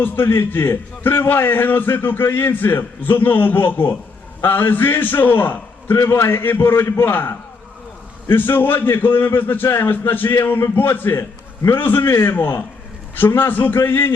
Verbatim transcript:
У столітті триває геноцид українців з одного боку, але з іншого триває і боротьба. І сьогодні, коли ми визначаємось, на чиєму ми боці, ми розуміємо, що в нас в Україні